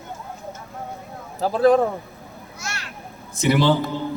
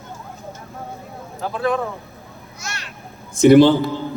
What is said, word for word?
cinema